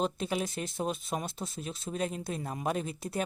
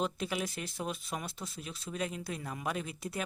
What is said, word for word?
পরবর্তীকালে সেই সমস্ত সুযোগ সুবিধা কিন্তু এই নাম্বারের ভিত্তিতে